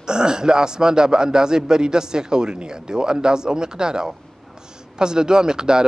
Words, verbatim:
لە ئاسماندا بە ئەندازەی بەری دەستێک هەور نییە دێەوە ئەنداز ئەو میقدارەوە پس لە دوا میقدارە